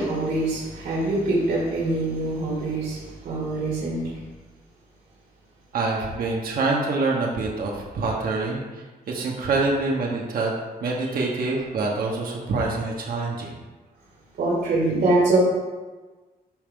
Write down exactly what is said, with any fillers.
Hobbies. Have you picked up any new hobbies uh, recently? I've been trying to learn a bit of pottery. It's incredibly medita- meditative but also surprisingly challenging. Pottery. That's a